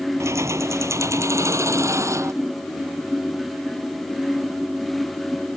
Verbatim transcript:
(no speech)